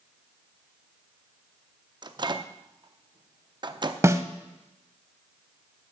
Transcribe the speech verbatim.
(no speech)